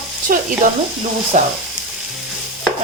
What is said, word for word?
ഇതൊന്ന് ലൂസാവും.